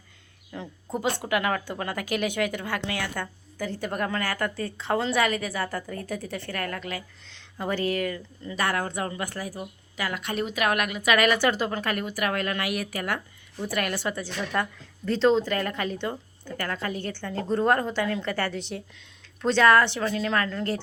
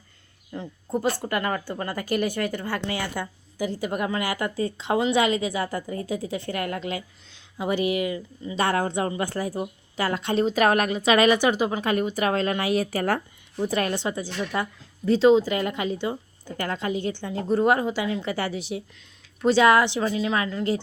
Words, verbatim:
खूपच कुटाणा वाटतो, पण आता केल्याशिवाय तर भाग नाही आता. तर इथं बघा म्हणे आता ते खाऊन झाले ते जातात, तर इथं तिथं फिरायला लागला आहे. वरी दारावर जाऊन बसला आहे तो. त्याला खाली उतरावं लागलं. चढायला चढतो पण खाली उतरावायला नाही येत त्याला. उतरायला स्वतःची स्वतः भीतो उतरायला खाली तो. तर त्याला खाली घेतला आणि गुरुवार होता नेमका त्या दिवशी. पूजा शिवानीने मांडून घेतली.